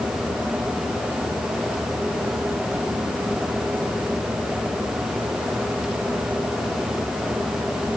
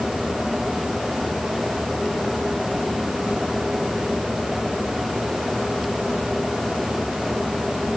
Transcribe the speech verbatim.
(no speech)